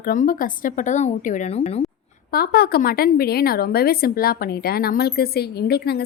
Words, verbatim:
ரொம்ப கஷ்டப்பட்டு தான் ஊட்டி விடணும். பாப்பாவுக்கு மட்டன் பிரியாணி நான் ரொம்பவே சிம்பிளாக பண்ணிட்டேன். நம்மளுக்கு செய் எங்களுக்கு நாங்கள்